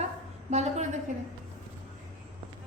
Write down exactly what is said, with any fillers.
ভালো করে দেখে নে।